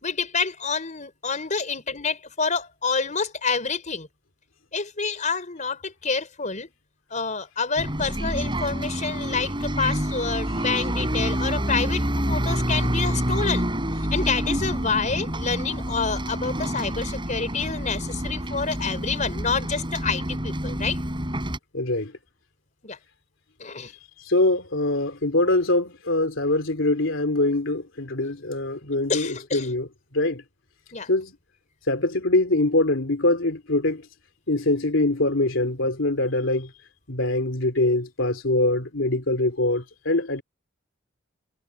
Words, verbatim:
We depend on on the internet for almost everything. If we are not careful, uh, our personal information like a password, bank detail, or a private photos can be uh, stolen. And that is uh, why learning uh, about the cybersecurity is necessary for everyone, not just the I T people, right? Right. Yeah. So, uh, importance of uh, cybersecurity, I am going to introduce, uh, going to explain you, right? Yeah. So, s- cybersecurity is important because it protects in sensitive information, personal data like banks details, password, medical records, and